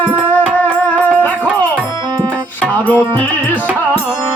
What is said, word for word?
দেখো সারথি